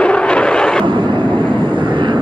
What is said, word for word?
(no speech)